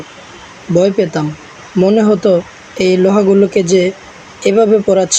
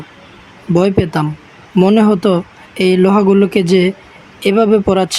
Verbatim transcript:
ভয় পেতাম। মনে হতো এই লোহাগুলোকে যে এভাবে পোড়াচ্ছে